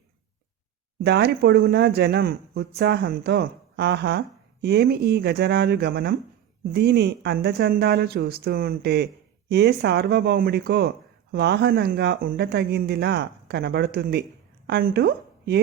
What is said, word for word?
దారి పొడుగునా జనం ఉత్సాహంతో ఆహా ఏమి ఈ గజరాజు గమనం, దీని అందచందాలు చూస్తూ ఉంటే ఏ సార్వభౌముడికో వాహనంగా ఉండతగిందిలా కనబడుతుంది అంటూ